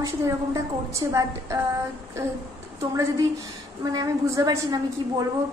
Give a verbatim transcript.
আমার সাথে এরকমটা করছে, বাট তোমরা যদি মানে আমি বুঝতে পারছি না আমি কি বলবো।